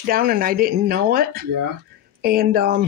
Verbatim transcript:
down and I didn't know it. Yeah. And um,